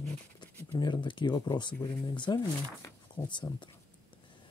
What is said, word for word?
Вот примерно такие вопросы были на экзамене в колл-центр.